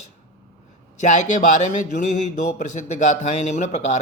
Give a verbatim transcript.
चाय के बारे में जुड़ी हुई दो प्रसिद्ध गाथाएं निम्न प्रकार